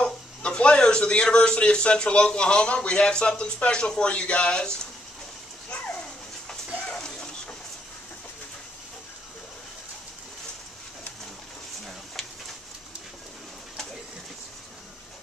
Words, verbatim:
The players of the University of Central Oklahoma, we have something special for you guys.